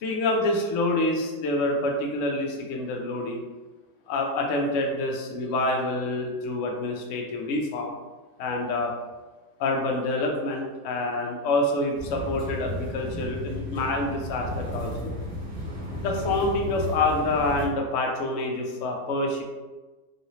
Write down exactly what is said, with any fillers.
Speaking of this Lodis, they were particularly Sikandar Lodi uh, attempted this revival through administrative reform and uh, urban development, and also it supported agriculture in mild aspect also. The founding of Agra and the patronage of uh, Persia